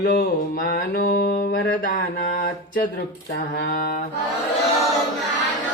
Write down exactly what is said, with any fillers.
लो मानो वरदानाच्च दृप्तः।